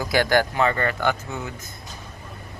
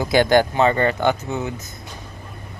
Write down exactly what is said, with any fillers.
Look at that Margaret Atwood.